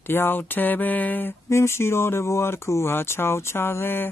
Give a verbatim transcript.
တယောက်တည်းပဲမင်းရှိတော့တဲ့ဘဝတစ်ခုဟာခြောက်ခြားစေ